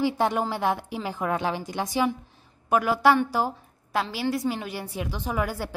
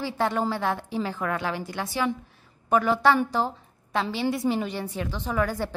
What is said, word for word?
evitar la humedad y mejorar la ventilación. Por lo tanto, también disminuyen ciertos olores de